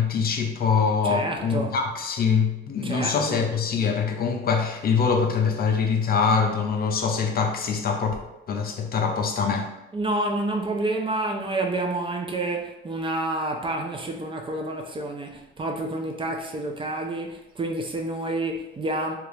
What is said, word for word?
anticipo certo. un taxi, non certo. so se è possibile perché comunque il volo potrebbe fare in ritardo, non lo so se il taxi sta proprio ad aspettare apposta me. No, non è un problema, noi abbiamo anche una partnership, una collaborazione proprio con i taxi locali, quindi se noi diamo